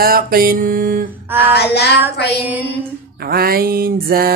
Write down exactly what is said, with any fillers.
علق علق عين ذا